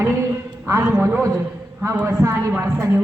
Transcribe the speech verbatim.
आणि आज मनोज हा वसा आणि वारसा घेऊन